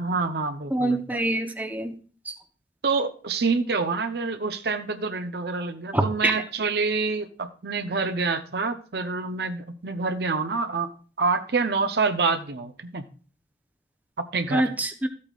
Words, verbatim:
हाँ हाँ बिल्कुल और बिल्कुल। सही है सही है। तो सीन क्या हुआ ना, अगर उस टाइम पे तो रेंट वगैरह लग गया, तो मैं एक्चुअली अपने घर गया था। फिर मैं अपने घर गया हूँ ना, अ, आठ या नौ साल बाद गया हूँ, ठीक है, अपने घर। अच्छा